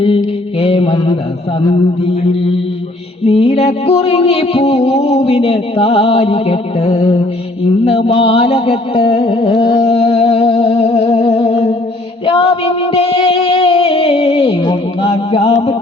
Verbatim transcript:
ഹേമന്ത സന്ധിയിൽ നീലക്കുറിഞ്ഞി പൂവിനെ താലി കെട്ട് ഇന്ന് മാല കെട്ട് രാവിന്റെ ഒന്നാം